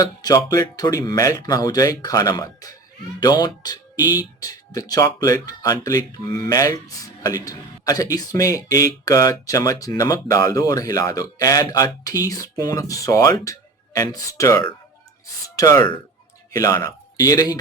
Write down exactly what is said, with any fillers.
Chocolate थोड़ी melt ना हो जाए खाना मत. Don't eat the chocolate until it melts a little. अच्छा, इसमें एक चम्मच नमक डाल दो और हिला दो. Add a teaspoon of salt and stir. Stir हिलाना. ये रही